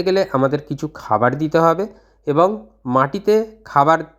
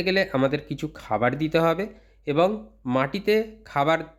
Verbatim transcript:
গেলে আমাদের কিছু খাবার দিতে হবে এবং মাটিতে খাবার